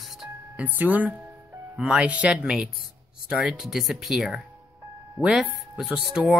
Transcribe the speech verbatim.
And soon, my shed mates started to disappear. With was restored